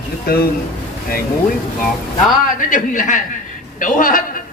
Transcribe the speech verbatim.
nước tương, muối, ngọt. Đó, nói chung là đủ hết.